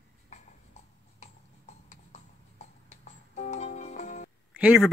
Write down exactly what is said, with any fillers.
Hey everybody.